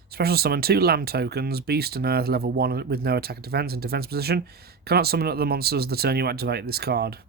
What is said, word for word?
Special summon two land tokens, Beast and Earth level one with no attack and defense in defense position. Cannot summon up the monsters the turn you activate this card.